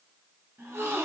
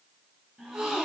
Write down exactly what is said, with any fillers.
(no speech)